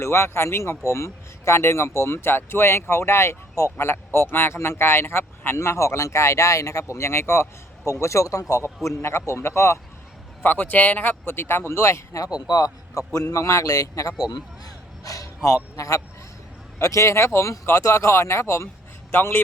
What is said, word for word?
หรือว่าการวิ่งของผมการเดินของผมจะช่วยให้เขาได้ออกมาออกมาออกกำลังกายนะครับหันมาออกกำลังกายได้นะครับผมยังไงก็ผมก็โชคต้องขอขอบคุณนะครับผมแล้วก็ฝากกดแชร์นะครับกดติดตามผมด้วยนะครับผมก็ขอบคุณมากๆเลยนะครับผมหอบนะครับโอเคนะครับผมขอตัวก่อนนะครับผมต้องรี